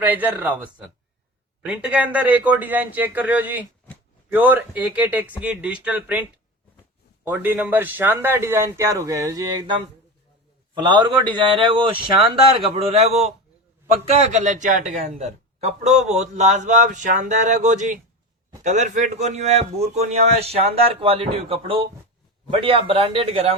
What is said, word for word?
Pleasure Rawat sir. Print के अंदर एक और डिजाइन चेक कर रहे हो जी, प्योर एके टेक्स की डिजिटल प्रिंट, ओडी नंबर शानदार डिजाइन तैयार हो गया है जी। एकदम फ्लावर को डिजाइन रहेगो, शानदार कपड़ों रहेगो, पक्का कलर चार्ट के अंदर कपड़ों बहुत लाजवाब शानदार रहेगो जी। कलर फेड को नहीं हुआ है, बूर को नहीं हुआ है, शानदार क्वालिटी कपड़ों, बढ़िया ब्रांडेड ग्राम